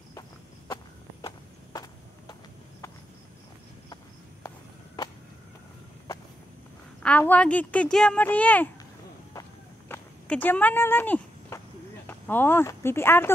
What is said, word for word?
Awak lagi kerja Maria? Kerja mana lah ni? Oh, P P R tu.